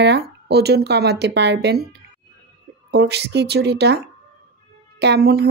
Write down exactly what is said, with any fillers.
আপনারা ওজন কমাতে পারবেন। ওটস খিচুড়িটা কেমন